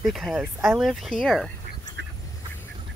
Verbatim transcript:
because I live here.